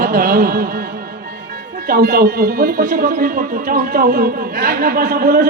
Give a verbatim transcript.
દળાવું ચાઉ ચાઉ તો બોલી પછી ગમે પડતો ચાઉ ચાઉ એના ભાષા બોલે છે